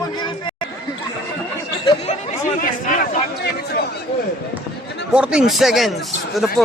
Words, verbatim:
fourteen seconds to the